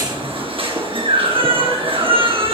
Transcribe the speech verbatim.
(no speech)